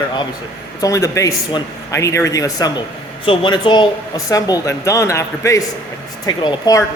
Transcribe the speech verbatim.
obviously. It's only the base when I need everything assembled. So when it's all assembled and done after base, I take it all apart,